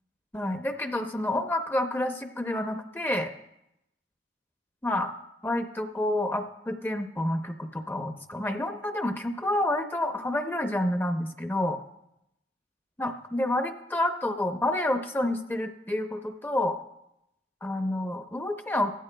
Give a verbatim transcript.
はい。だけど、その音楽がクラシックではなくて、まあ、割とこう、アップテンポの曲とかを使う。まあ、いろんな、でも曲は割と幅広いジャンルなんですけど、な、で、割とあと、バレエを基礎にしてるっていうことと、あの、動きが